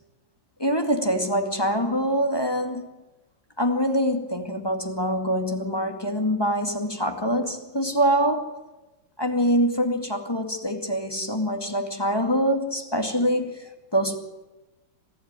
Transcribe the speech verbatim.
It really tastes like childhood, and I'm really thinking about tomorrow going to the market and buy some chocolates as well. I mean, for me, chocolates they taste so much like childhood, especially those